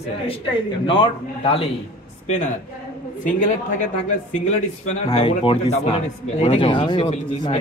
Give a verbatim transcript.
Not ডালি spinner সিঙ্গেলের থাকে থাকলে সিঙ্গেলের স্পিনার, ডাবলের থাকে ডাবলের স্পিনার।